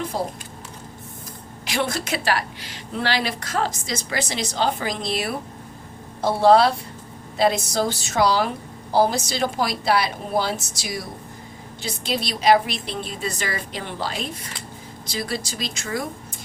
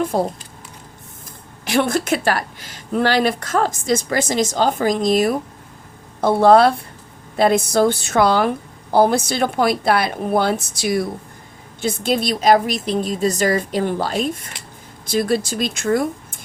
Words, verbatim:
beautiful. And look at that. Nine of Cups. This person is offering you a love that is so strong, almost to the point that wants to just give you everything you deserve in life. Too good to be true.